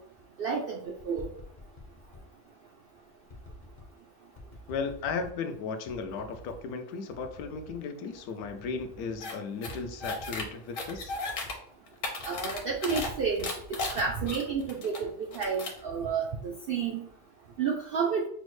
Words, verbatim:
like that before. Well, I have been watching a lot of documentaries about filmmaking lately, so my brain is a little saturated with this. Uh, that makes sense. It's fascinating to get it behind uh, the scene. Look how it